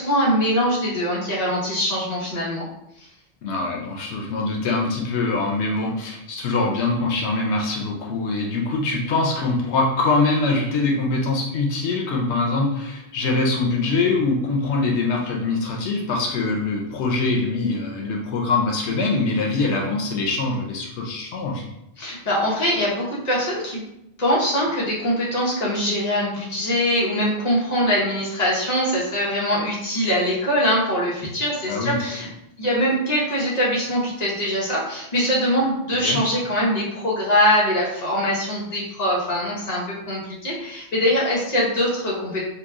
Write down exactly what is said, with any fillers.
Prends un mélange des deux, hein, qui ralentit ce changement finalement. Ah ouais, bon, je je m'en doutais un petit peu, hein, mais bon, c'est toujours bien de confirmer, merci beaucoup. Et du coup, tu penses qu'on pourra quand même ajouter des compétences utiles, comme par exemple gérer son budget ou comprendre les démarches administratives, parce que le projet, lui, heu, le programme reste le même, mais la vie, elle avance et les change les choses changent. Bah, en vrai, il y a beaucoup de personnes qui pensent, hein, que des compétences comme gérer un budget ou même comprendre l'administration, ça serait vraiment utile à l'école, hein, pour le futur, c'est Bah sûr. oui, Il y a même quelques établissements qui testent déjà ça, mais ça demande de OK. changer quand même les programmes et la formation des profs, hein, donc c'est un peu compliqué. Mais d'ailleurs, est-ce qu'il y a d'autres compétences